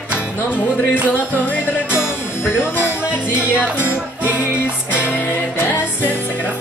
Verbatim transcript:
Но мудрый золотой дракон плюнул на диету и скребя сердце